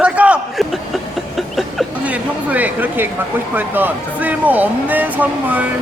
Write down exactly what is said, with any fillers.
잠깐! 평소에 그렇게 받고 싶어 했던 쓸모없는 선물